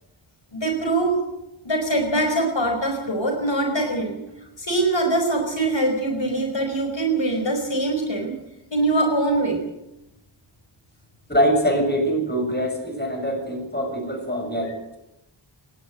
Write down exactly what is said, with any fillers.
They prove that setbacks are part of growth, not the end. Seeing others succeed help you believe that you can build the same strength in your own way. Like celebrating progress is another thing for people forget.